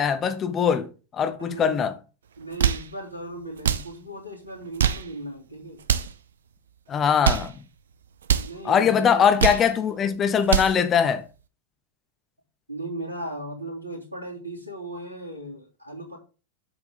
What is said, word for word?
है, बस तू बोल और कुछ करना। नहीं इस बार जरूर मिलेगा, खुशबू होता है इस बार मिलना तो मिलना है, ठीक है। हाँ और ये बता और क्या क्या तू स्पेशल बना लेता है? नहीं मेरा मतलब जो एक्सपर्टाइज डिश है वो है आलू पराठा।